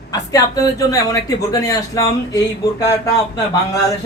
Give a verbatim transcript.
আজকে আপনাদের জন্য এমন একটি বোরকা নিয়ে আসলাম। এই বোরকাটা আপনার বাংলাদেশে